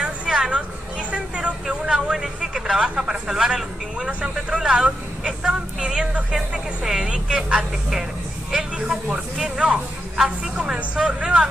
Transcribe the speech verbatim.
ancianos y se enteró que una O N G que trabaja para salvar a los pingüinos empetrolados estaban pidiendo gente que se dedique a tejer. Él dijo, ¿por qué no? Así comenzó nuevamente